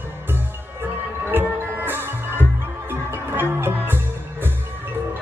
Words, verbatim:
(no speech)